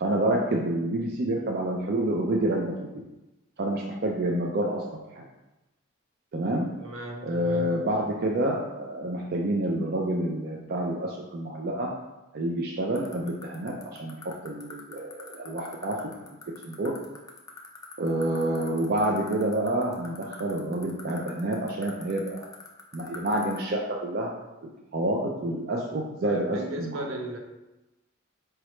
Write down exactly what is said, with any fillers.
فأنا باركّب الVTC بيركب على الحلول الalready راكبة في البيت، فأنا مش محتاج نجّار أصلًا في حاجة. تمام؟ تمام، تمام. آآ بعد كده محتاجين الراجل ال بتاع الأسقف المعلقة هييجي يشتغل قبل الدهانات عشان يحط ال ال الألواح بتاعته الgypsum board. آآ وبعد كده بقى هندخّل الراجل بتاع الدهانات عشان هيبقى م يمعجن الشقة كلّها، الحوائط والأسقف زائد الأسقف بالنسبة المعلق. لل